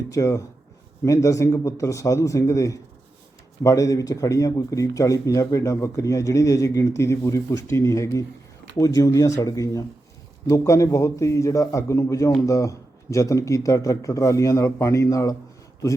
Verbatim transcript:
ਵਿੱਚ ਮਹਿੰਦਰ ਸਿੰਘ ਪੁੱਤਰ ਸਾਧੂ ਸਿੰਘ ਦੇ ਬਾੜੇ ਦੇ ਵਿੱਚ ਖੜੀਆਂ ਕੋਈ ਕਰੀਬ ਚਾਲੀ ਪੰਜਾਹ ਭੇਡਾਂ ਬੱਕਰੀਆਂ, ਜਿਹੜੀ ਦੀ ਅਜੇ ਗਿਣਤੀ ਦੀ ਪੂਰੀ ਪੁਸ਼ਟੀ ਨਹੀਂ ਹੈਗੀ, ਉਹ ਜਿਉਂਦੀਆਂ ਸੜ ਗਈਆਂ। ਲੋਕਾਂ ਨੇ ਬਹੁਤ ਹੀ ਜਿਹੜਾ ਅੱਗ ਨੂੰ ਬੁਝਾਉਣ ਦਾ ਯਤਨ ਕੀਤਾ, ਟਰੈਕਟਰ ਟਰਾਲੀਆਂ ਨਾਲ ਪਾਣੀ ਨਾਲ। ਤੁਸੀਂ